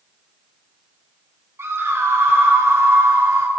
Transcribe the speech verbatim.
(no speech)